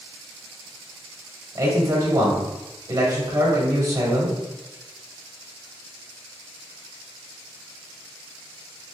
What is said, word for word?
eighteen thirty-one. Election occurred in News Channel.